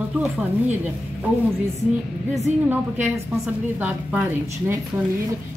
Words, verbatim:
A tua família ou um vizinho, vizinho não, porque é responsabilidade do parente, né? Família,